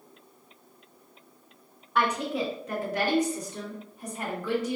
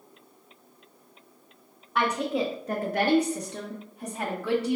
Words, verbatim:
I take it that the betting system has had a good deal